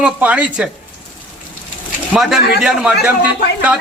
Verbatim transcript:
પાણી છે માધ્યમ મીડિયાના માધ્યમથી